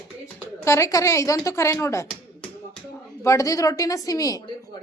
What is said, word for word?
ಕರೆ ಕರೆ ಇದಂತೂ ಕರೆ ನೋಡ ಬಡ್ದಿದ್ ರೊಟ್ಟಿನ ಸಿಮಿ